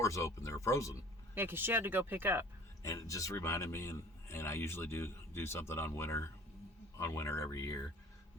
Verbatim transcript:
doors open. They were frozen. Yeah, because she had to go pick up. And it just reminded me, and, and I usually do do something on winter, on winter every year.